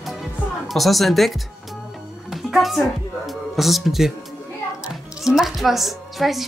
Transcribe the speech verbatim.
Was hast du entdeckt? Die Katze. Was ist mit dir? Sie macht was. Ich weiß nicht.